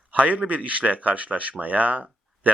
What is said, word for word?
hayırlı bir işle karşılaşmaya